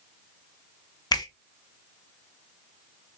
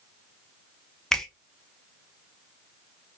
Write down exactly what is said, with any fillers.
(no speech)